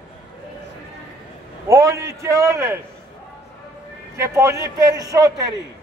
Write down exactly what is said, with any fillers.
Όλοι και όλες και πολύ περισσότεροι